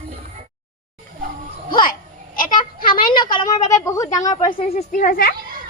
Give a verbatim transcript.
হয় এটা সামান্য কলমৰ বাবে বহুত ডাঙৰ পৰিস্থিতিৰ সৃষ্টি হৈছে